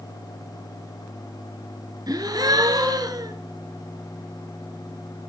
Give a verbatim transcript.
(no speech)